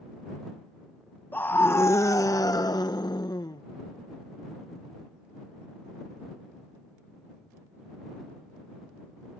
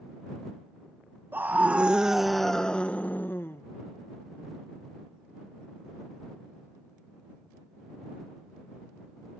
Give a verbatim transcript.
(no speech)